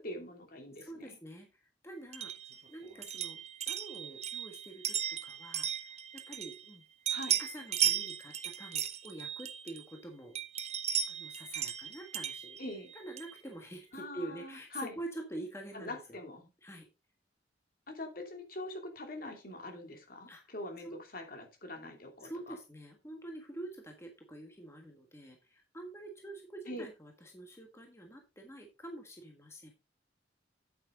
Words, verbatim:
っていうものがいいんですね。そうですね。ただ何かそのパンを用意している時とかはやっぱり、うんはい、朝のために買ったパンを焼くっていうこともあのささやかな楽しみ、ええ、ただなくても平気っていうね、はい、そこはちょっといい加減なんなですよ。くても。はい。あ、じゃあ別に朝食食べない日もあるんですか？あ、今日はめんそうどくさいから作らないでおこうとそうでか。すね。本当にフルーツだけとかいう日もあるので、あんまり朝食自ええ。体が私の習慣にはなってないかもしれません。